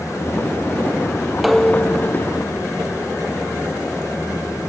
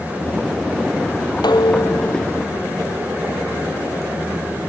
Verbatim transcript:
(no speech)